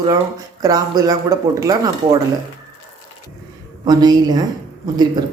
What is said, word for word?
கிராம்பு எல்லாம் கூட போட்டுக்கலாம், நான் போடலை. இப்போ நெய்யில் முந்திரி பருப்பு